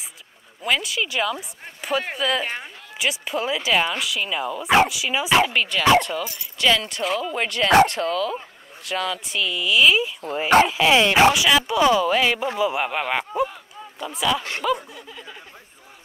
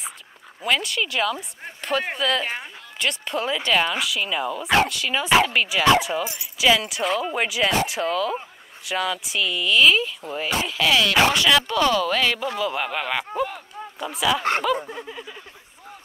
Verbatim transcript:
when she jumps, put the, just pull it down. She knows. She knows to be gentle. Gentle. We're gentle. Gentil. Oui. Hey, mon chapeau. Hey, boum, boum, boum, boum. Comme ça. Boum.